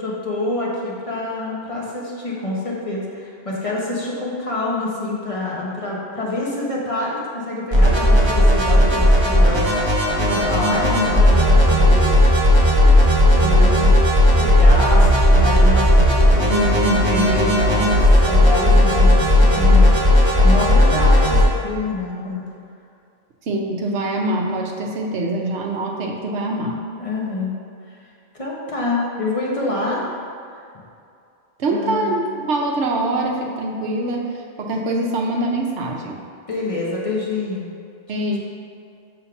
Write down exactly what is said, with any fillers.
Eu tô aqui pra, pra assistir, com certeza. Mas quero assistir com calma, assim, pra, pra, pra ver esses detalhes que tu consegue pegar. Sim, tu vai amar, pode ter certeza. Já anota aí que tu vai amar. Aham. Então tá, eu vou indo lá. Então tá, fala outra hora, fica tranquila. Qualquer coisa é só manda mensagem. Beleza, beijinho. Beijo.